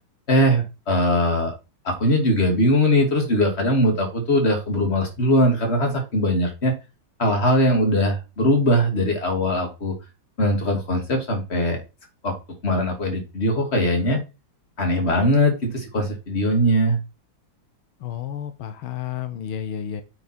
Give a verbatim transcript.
Eh, eee, akunya juga bingung nih, terus juga kadang mood aku tuh udah keburu males duluan, karena kan saking banyaknya hal-hal yang udah berubah dari awal aku menentukan konsep sampai waktu kemarin aku edit video kok kayaknya aneh banget gitu si konsep videonya. Oh, paham. Iya iya iya.